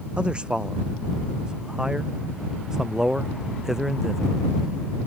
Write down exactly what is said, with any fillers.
Others follow, some higher, some lower, hither and thither.